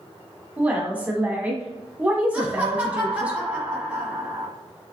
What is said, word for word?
Well, said Larry, what is a barrel to George's?